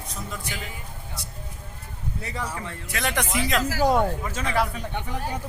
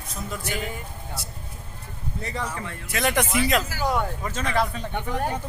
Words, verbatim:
সুন্দর ছেলে ছেলেটা সিঙ্গেল ওর জন্য গার্লফ্রেন্ড গার্লফ্রেন্ড